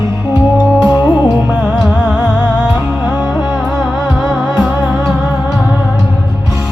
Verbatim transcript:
ผู้มา